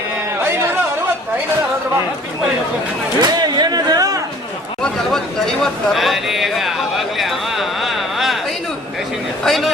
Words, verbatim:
ಐನೂರು